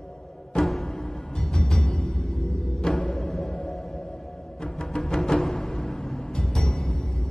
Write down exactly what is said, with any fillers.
(no speech)